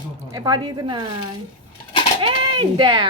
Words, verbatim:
এই পা দিয়ে তো নাই এই দেখ